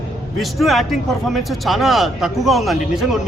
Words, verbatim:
Vishnu acting performance చాలా తక్కువగా ఉందండి నిజంగా.